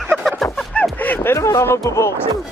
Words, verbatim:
Pero parang magbo-boxing.